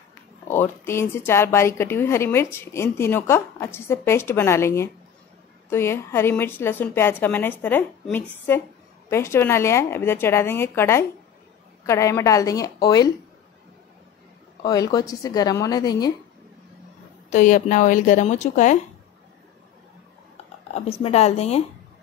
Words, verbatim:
और तीन से चार बारीक कटी हुई हरी मिर्च, इन तीनों का अच्छे से पेस्ट बना लेंगे। तो ये हरी मिर्च लहसुन प्याज का मैंने इस तरह मिक्स से पेस्ट बना लिया है। अब इधर चढ़ा देंगे कढ़ाई। कढ़ाई में डाल देंगे ऑयल। ऑयल को अच्छे से गर्म होने देंगे। तो ये अपना ऑयल गर्म हो चुका है। अब इसमें डाल देंगे